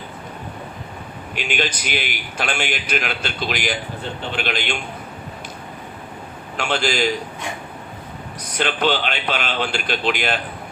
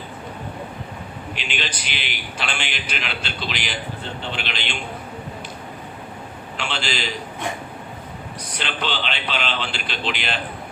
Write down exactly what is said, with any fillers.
இந்நிகழ்ச்சியை தலைமையேற்று நடத்திருக்கக்கூடிய அவர்களையும், நமது சிறப்பு அழைப்பாளராக வந்திருக்கக்கூடிய